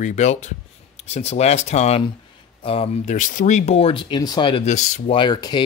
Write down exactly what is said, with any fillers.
rebuilt. Since the last time, um, there's three boards inside of this wire cage.